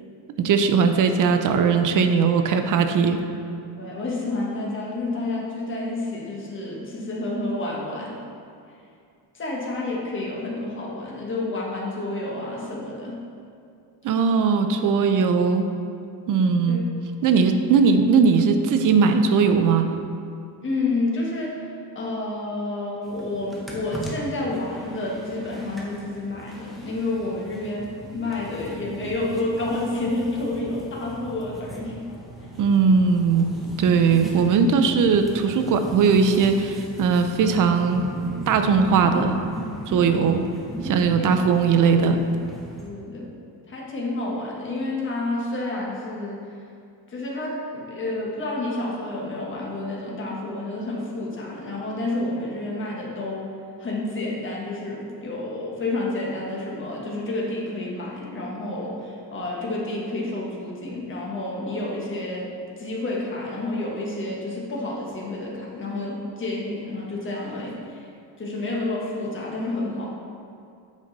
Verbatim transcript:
就喜欢在家找人吹牛、开 party。对，我喜欢大家，就是大家聚在一起，就是吃吃喝喝玩玩。在家也可以有很多好玩的，就玩玩桌游啊什么的。哦，桌游，嗯，对，那你那你那你是自己买桌游吗？嗯，就是呃，我我现在玩的基本上是自己买的，因为我们这边卖的也没有多高级的桌游，大作而已。嗯，对，我们倒是图书馆会有一些呃非常大众化的桌游，像这种大富翁一类的。对对对，还挺好玩的，因为它虽然是，就是它，呃，不知道你小时候有没有玩过那种大富翁，就是很复杂，然后但是我们这边卖的都很简单，就是有非常简单的什么，就是这个地可以买，然后呃这个地可以收租金，然后你有一些机会卡，然后有一些就是不好的机会的卡，然后建议你，然后就这样而已，就是没有那么复杂，但是很好。